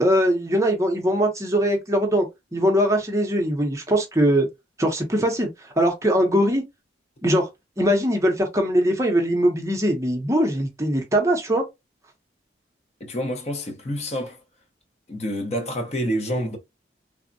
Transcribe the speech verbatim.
Euh, il y en a, ils vont, ils vont mordre ses oreilles avec leurs dents. Ils vont lui arracher les yeux. Ils vont- je pense que, genre, c'est plus facile. Alors qu'un gorille, genre, imagine, ils veulent faire comme l'éléphant, ils veulent l'immobiliser. Mais il bouge, il, il les tabasse, tu vois. Et tu vois, moi, je pense que c'est plus simple de d'attraper les jambes